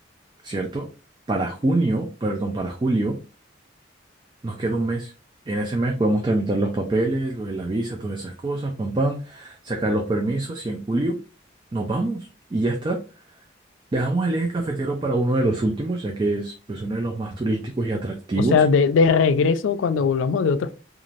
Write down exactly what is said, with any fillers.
¿cierto? Para junio, perdón, para julio, nos queda un mes. En ese mes podemos tramitar los papeles, lo de la visa, todas esas cosas, pam, pam, sacar los permisos y en julio nos vamos y ya está. Dejamos el eje cafetero para uno de los últimos, ya que es pues, uno de los más turísticos y O atractivos. sea, de, de regreso cuando volvamos de otro.